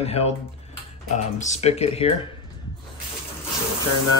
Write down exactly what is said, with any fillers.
handheld um, spigot here. So we'll turn that